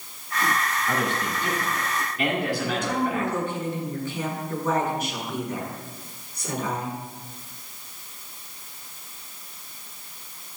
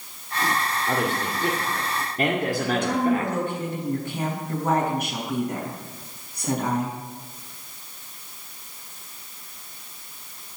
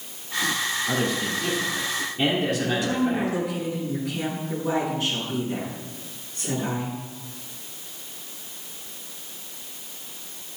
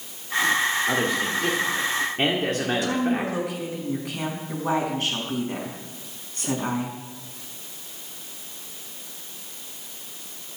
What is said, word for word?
Others think differently. And as a matter of fact... The time you are located in your camp, your wagon shall be there, said I.